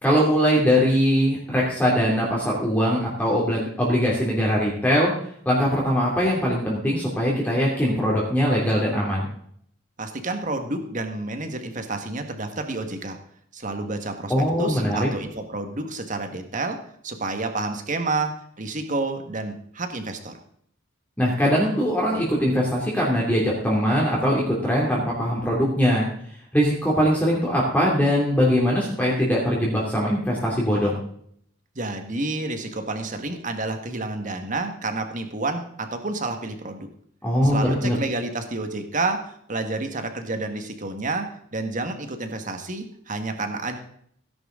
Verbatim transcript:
Kalau mulai dari reksadana pasar uang atau obla obligasi negara retail, langkah pertama apa yang paling penting supaya kita yakin produknya legal dan aman? Pastikan produk dan manajer investasinya terdaftar di O J K. Selalu baca Oh, prospektus atau menarik. info produk secara detail supaya paham skema, risiko, dan hak investor. Nah, kadang tuh orang ikut investasi karena diajak teman atau ikut tren tanpa paham produknya. Risiko paling sering tuh apa dan bagaimana supaya tidak terjebak sama investasi bodoh? Jadi, risiko paling sering adalah kehilangan dana karena penipuan ataupun salah pilih produk. Oh, Selalu cek ngerti-ngerti. legalitas di O J K, pelajari cara kerja dan risikonya, dan jangan ikut investasi hanya karena